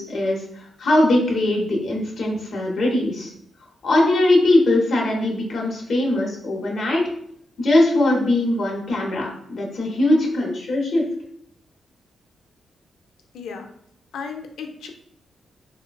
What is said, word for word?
is how they create the instant celebrities. Ordinary people suddenly becomes famous overnight just for being on camera. That's a huge cultural shift. Yeah, and it